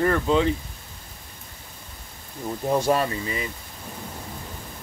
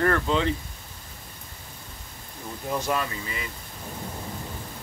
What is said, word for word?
Here, buddy. What the hell's on me, man?